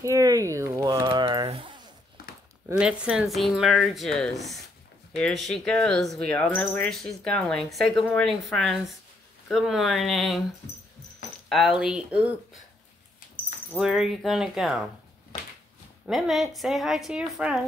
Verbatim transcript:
Here you are. Mittens emerges. Here she goes. We all know where she's going. Say good morning, friends. Good morning. Ali Oop. Where are you going to go? Mimic, say hi to your friends.